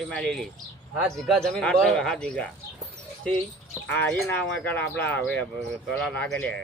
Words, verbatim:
લીલી હાથ વીઘા જમીન હાથ વીઘા ઠીક આ એ ના હોય કારણ આપડા હવે પેલા નાગલિયા